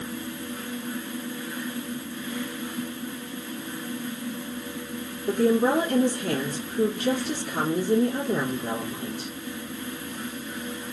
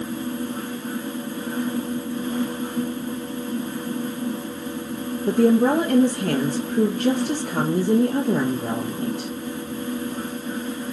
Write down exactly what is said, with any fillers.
But the umbrella in his hands proved just as common as any other umbrella might.